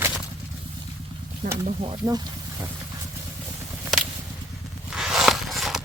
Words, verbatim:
หนามบ่หอดเนาะ